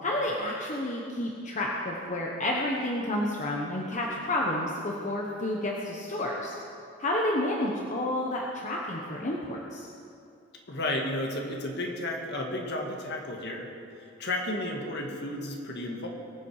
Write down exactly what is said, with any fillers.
How do they actually keep track of where everything comes from and catch problems before food gets to stores? How do they manage all that tracking for imports? Right, you know, it's a it's a big tack a big job to tackle here. Tracking the imported foods is pretty involved.